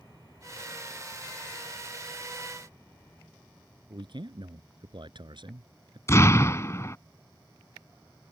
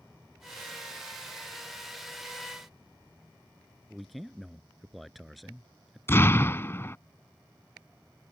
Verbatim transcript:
We can't know, replied Tarzan.